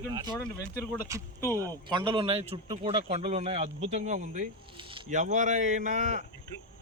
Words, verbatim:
చూడండి వెంచర్ కూడా చుట్టూ కొండలు ఉన్నాయి, చుట్టూ కూడా కొండలు ఉన్నాయి, అద్భుతంగా ఉంది. ఎవరైనా